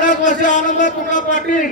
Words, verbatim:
आनंद तुकडा पाटील